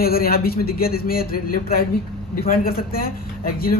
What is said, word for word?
अगर यहाँ बीच में दिख गया तो इसमें लेफ्ट राइट भी डिफाइन कर सकते हैं। एक्सियल